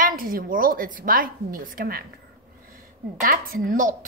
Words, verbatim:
Fantasy World is by News Commander. That's not